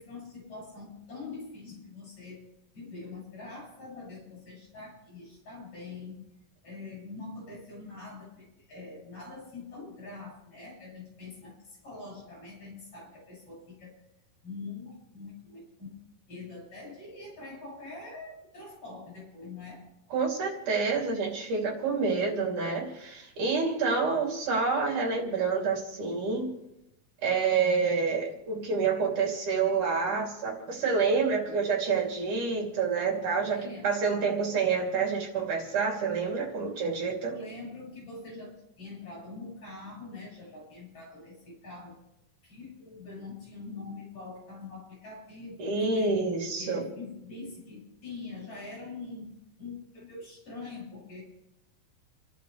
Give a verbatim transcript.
uma situação tão difícil que você viveu, mas graças a Deus você está aqui, está bem, é, não aconteceu nada, é, nada assim tão grave, né? Que a gente pensa psicologicamente, a gente sabe que a pessoa fica muito, muito, muito com medo até de entrar em qualquer transporte depois, não é? Com certeza, a gente fica com medo, né? Então, só relembrando assim, é, o que me aconteceu lá, sabe? Você lembra que eu já tinha dito, né, tal, já que passei um tempo sem até a gente conversar, você lembra como eu tinha dito? Eu lembro que você já tinha entrado no carro, né? Já, já tinha entrado nesse carro que o Uber não tinha um nome igual que estava no aplicativo. Você Isso. eh, disse que tinha, já era um, um Uber meio estranho, porque